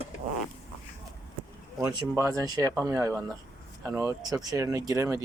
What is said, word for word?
Onun için bazen şey yapamıyor hayvanlar. Hani o çöp şehrine giremediği